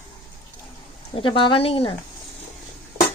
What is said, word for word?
এটা বাবা নিক না